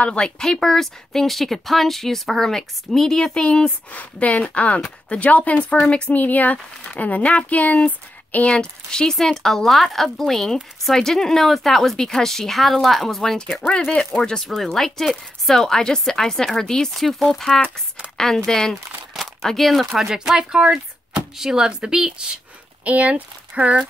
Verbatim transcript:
lot of like papers, things she could punch, use for her mixed media things, then um, the gel pens for her mixed media, and the napkins. And she sent a lot of bling, so I didn't know if that was because she had a lot and was wanting to get rid of it or just really liked it. So I just I sent her these two full packs, and then again the Project Life cards. She loves the beach, and her